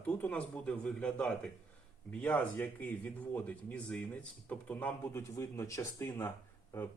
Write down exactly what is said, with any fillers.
Тут у нас буде виглядати м'яз, який відводить мізинець, тобто нам будуть видно частина